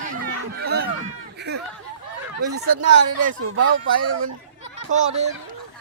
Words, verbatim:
มันสัตว์หน้าได้สูบเบาไปมันข้อเด้